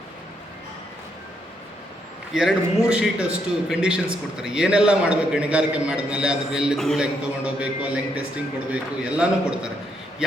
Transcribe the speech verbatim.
ಎರಡು ಮೂರು ಶೀಟಷ್ಟು ಕಂಡೀಷನ್ಸ್ ಕೊಡ್ತಾರೆ, ಏನೆಲ್ಲ ಮಾಡಬೇಕು ಗಣಿಗಾರಿಕೆ ಮಾಡಿದ್ಮೇಲೆ, ಅದರಲ್ಲಿ ಧೂಳು ಹೆಂಗೆ ತೊಗೊಂಡೋಗ್ಬೇಕು, ಅಲ್ಲಿ ಹೆಂಗೆ ಟೆಸ್ಟಿಂಗ್ ಕೊಡಬೇಕು ಎಲ್ಲನೂ ಕೊಡ್ತಾರೆ.